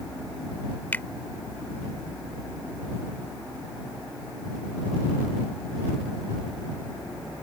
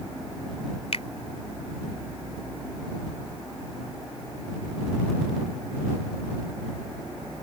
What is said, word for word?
(no speech)